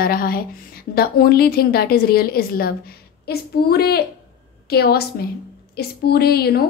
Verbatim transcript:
रहा है। The only thing that is real is love. इस पूरे केओस में, इस पूरे यू नो